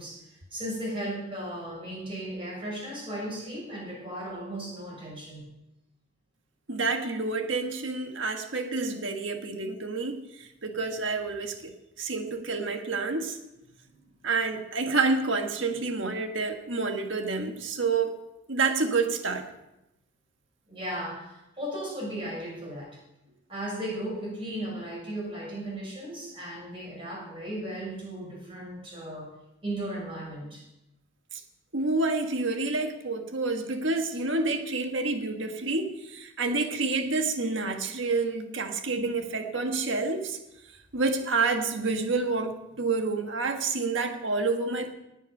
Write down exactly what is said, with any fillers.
since they help uh, maintain air freshness while you sleep and require almost no attention. That lower tension aspect is very appealing to me because I always ki- seem to kill my plants and I can't constantly monitor monitor them. So that's a good start. Yeah, pothos would be ideal for that, as they grow quickly in a variety of lighting conditions and they adapt very well to different uh, indoor environment. Ooh, I really like pothos because you know they trail very beautifully and they create this natural cascading effect on shelves which adds visual warmth to a room. I've seen that all over my